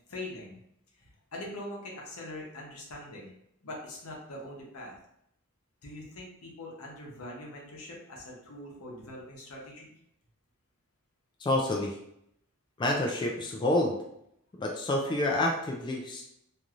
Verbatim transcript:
failing. A diploma can accelerate understanding, but it's not the only path. Do you think people undervalue mentorship as a tool for developing strategy? Totally. Mentorship is gold, but so few actively